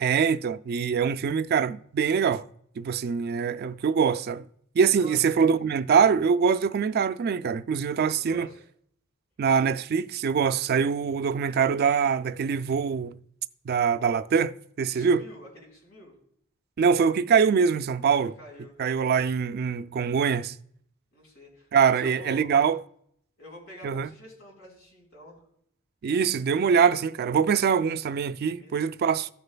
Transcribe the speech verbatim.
É, então, e é um filme, cara, bem legal. Tipo assim, é, é o que eu gosto, sabe? E assim, e você falou documentário, eu gosto de documentário também, cara. Inclusive, eu tava assistindo na Netflix, eu gosto. Saiu o documentário da, daquele voo da, da Latam, não sei se você viu? Sumiu? Aquele que sumiu? Não, foi o que caiu mesmo em São Que Paulo, que caiu? caiu lá em, em Congonhas. Não sei. Cara, Nossa, eu é, é vou. legal. Eu vou pegar como Uhum. sugestão pra assistir então. Isso, dê uma olhada, assim, cara. Eu vou pensar em alguns também aqui, depois eu te passo.